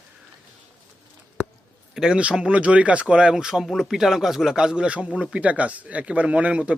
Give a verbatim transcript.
এটা কিন্তু সম্পূর্ণ জরি কাজ করা এবং সম্পূর্ণ পিটানো কাজগুলো কাজগুলো সম্পূর্ণ পিটা কাজ, একেবারে মনের মতো